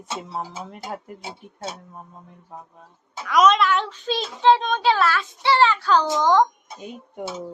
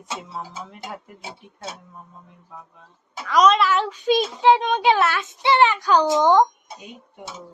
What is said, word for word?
মাম্মামের হাতে রুটি খাবে মাম্মামের বাবা। আমার আউটফিটটা তোমাকে লাস্টে দেখাবো। এই তো